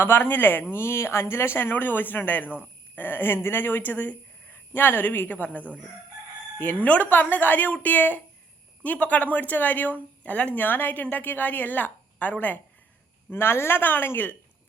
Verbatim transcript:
പറഞ്ഞില്ലേ, നീ അഞ്ച് ലക്ഷം എന്നോട് ചോദിച്ചിട്ടുണ്ടായിരുന്നു. എന്തിനാ ചോദിച്ചത്? ഞാനൊരു വീട്ടിൽ പറഞ്ഞതുകൊണ്ട്. എന്നോട് പറഞ്ഞ കാര്യം കുട്ടിയെ, നീ ഇപ്പോൾ കടം മേടിച്ച കാര്യവും അല്ലാണ്ട് ഞാനായിട്ട് ഉണ്ടാക്കിയ കാര്യമല്ല. ആരുടെ നല്ലതാണെങ്കിൽ